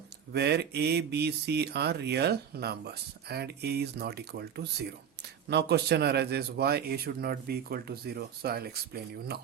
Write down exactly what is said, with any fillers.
where A, B, C are real numbers and A is not equal to zero. Now question arises, why A should not be equal to zero? So I'll explain you now.